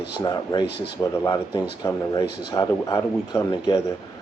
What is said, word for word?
It's not racist, but a lot of things come to racist. How do how do we come together